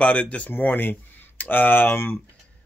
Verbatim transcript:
about it this morning. Um,